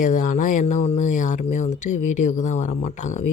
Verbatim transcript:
ஆனால் என்ன ஒன்று யாருமே வந்துட்டு வீடியோவுக்கு தான் வர மாட்டாங்க.